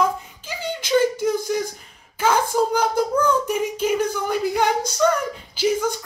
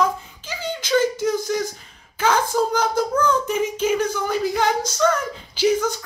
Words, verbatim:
Give you drink, deuces. God so loved the world that he gave his only begotten son, Jesus Christ.